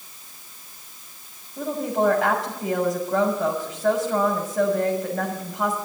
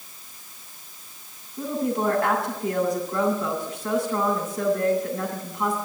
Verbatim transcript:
Little people are apt to feel as if grown folks are so strong and so big that nothing can possibly